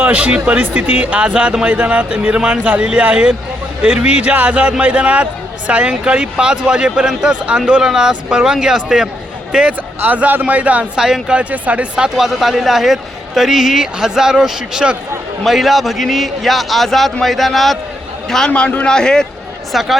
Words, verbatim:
अशी परिस्थिती आझाद मैदानात निर्माण झालेली आहे। एरवी ज्या आझाद मैदानात सायंकाळी पाच वाजेपर्यंतच आंदोलनास परवानगी असते, तेच आझाद मैदान सायंकाळचे साडेसात वाजत आलेले आहेत, तरीही हजारो शिक्षक महिला भगिनी या आझाद मैदानात ठाण मांडून आहेत। सकाळी